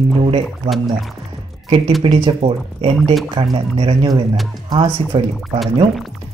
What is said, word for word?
മുന്നിലൂടെ വന്ന് കെട്ടിപ്പിടിച്ചപ്പോൾ എൻ്റെ കണ്ണ് നിറഞ്ഞുവെന്ന് ആസിഫ് അലി പറഞ്ഞു.